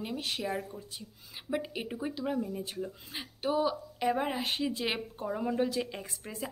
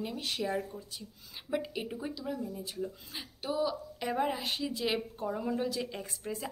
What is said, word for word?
আমি শেয়ার করছি, বাট এটুকুই তোমরা মেনে চলো। তো এবার আসি যে করমণ্ডল যে এক্সপ্রেসে